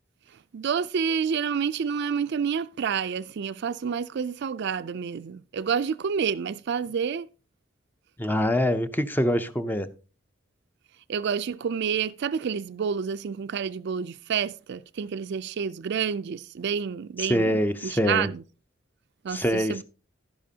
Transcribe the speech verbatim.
Doce geralmente não é muito a minha praia, assim, eu faço mais coisa salgada mesmo. Eu gosto de comer, mas fazer, Ah, é? E o que que você gosta de comer? eu gosto de comer, sabe aqueles bolos assim com cara de bolo de festa, que tem aqueles recheios grandes, bem, bem Sei, sei, inchados? Nossa, isso sei. é,